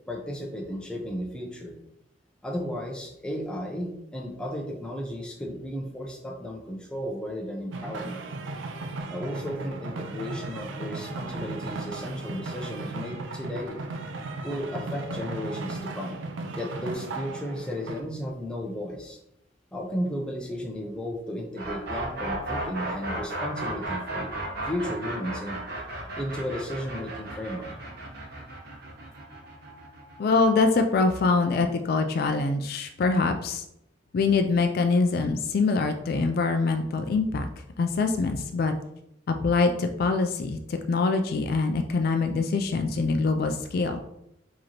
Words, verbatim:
participate in shaping the future. Otherwise, A I and other technologies could reinforce top down control rather than empowering it. I also think integration of responsibility is essential. Decisions made today will affect generations to come. Yet those future citizens have no voice. How can globalization evolve to integrate long-term thinking and responsibility for future humans in, into a decision-making framework? Well, that's a profound ethical challenge. Perhaps we need mechanisms similar to environmental impact assessments, but applied to policy, technology, and economic decisions in a global scale.